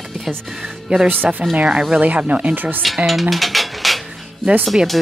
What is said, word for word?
because the other stuff in there I really have no interest in. This will be a booty